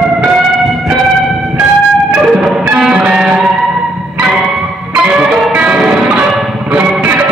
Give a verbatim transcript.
(no speech)